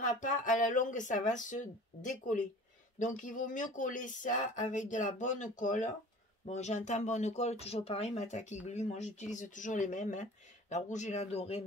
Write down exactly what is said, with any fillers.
pas, à la longue, ça va se décoller. Donc, il vaut mieux coller ça avec de la bonne colle. Bon, j'entends bonne colle, toujours pareil, ma tacky glue. Moi, j'utilise toujours les mêmes, hein, la rouge et la dorée.